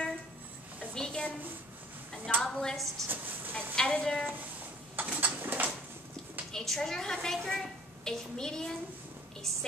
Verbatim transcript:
a vegan, a novelist, an editor, a treasure hunt maker, a comedian, a